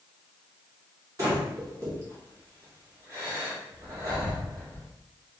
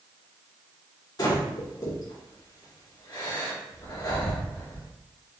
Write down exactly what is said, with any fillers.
(no speech)